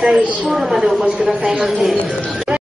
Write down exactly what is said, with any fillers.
正路までお越しくださいませ。